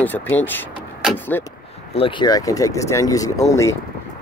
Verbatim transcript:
It's a pinch and flip. Look here, I can take this down using only